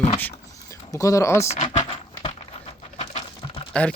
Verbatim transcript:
Bu kadar az erkek